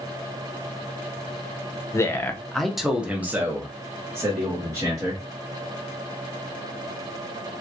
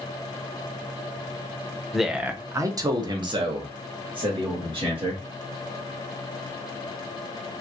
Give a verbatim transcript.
"There, I told him so," said the old enchanter.